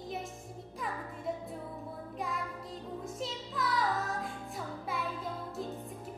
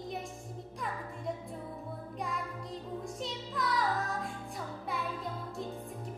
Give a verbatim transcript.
열심히 파고들어 좀 뭔가 느끼고 싶어. 정말 영혼 깊숙이